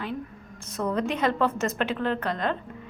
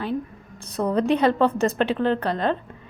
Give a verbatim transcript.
Fine. So with the help of this particular color,